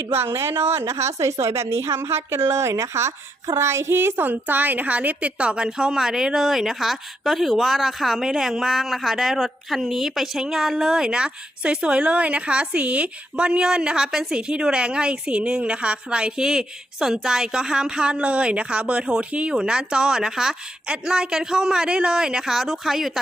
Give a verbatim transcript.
ผิดหวังแน่นอนนะคะสวยๆแบบนี้ห้ามพลาดกันเลยนะคะใครที่สนใจนะคะรีบติดต่อกันเข้ามาได้เลยนะคะก็ถือว่าราคาไม่แรงมากนะคะได้รถคันนี้ไปใช้งานเลยนะสวยๆเลยนะคะสีบอลเงินนะคะเป็นสีที่ดูแลง่ายอีกสีหนึ่งนะคะใครที่สนใจก็ห้ามพลาดเลยนะคะเบอร์โทรที่อยู่หน้าจอนะคะแอดไลน์กันเข้ามาได้เลยนะคะลูกค้าอยู่